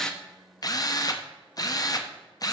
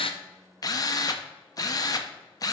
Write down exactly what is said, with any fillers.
(no speech)